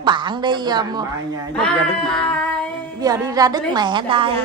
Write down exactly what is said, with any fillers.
bạn đi. Bye. Bye. Bây giờ đi ra Đức Mẹ đây.